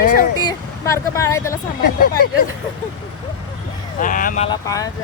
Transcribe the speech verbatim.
शेवटी मार्ग बाळा त्याला सांभाळलं पाहिजे. मला पाहायचं